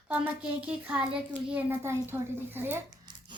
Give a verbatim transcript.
ਭਾਵੇਂ ਕਹੀਂ ਕਿ ਖਾ ਲਿਆ ਤੂੰ ਹੀ ਇਹਨਾਂ ਤਾਂ ਹੀ ਥੋੜੀ ਦਿਖ ਰਹੀ ਹੈ